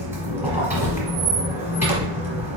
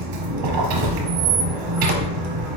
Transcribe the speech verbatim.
(no speech)